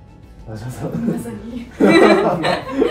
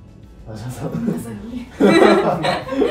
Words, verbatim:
打算さん。